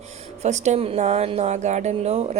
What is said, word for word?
first time నా నా గార్డెన్లో